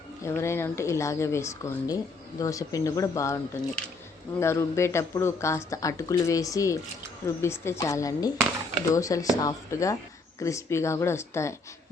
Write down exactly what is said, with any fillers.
ఎవరైనా ఉంటే ఇలాగే వేసుకోండి. దోసపిండి కూడా బాగుంటుంది. ఇంకా రుబ్బేటప్పుడు కాస్త అటుకులు వేసి రుబ్బిస్తే చాలండి. దోశలు సాఫ్ట్గా క్రిస్పీగా కూడా వస్తాయి.